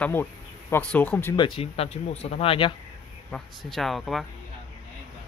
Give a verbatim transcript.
tám một hoặc số không chín bảy chín tám chín một sáu tám hai nhé. Vâng, xin chào các bác.